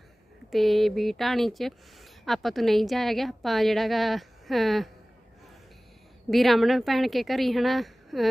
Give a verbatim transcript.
ਤੇ ਵੀ ਢਾਣੀ 'ਚ ਆਪਾਂ ਤੋਂ नहीं जाया गया। ਆਪਾਂ ਜਿਹੜਾ ਗਾ ਵੀ ਰਮਨ ਭੈਣ ਕੇ ਘਰੀ ਹੈ ਨਾ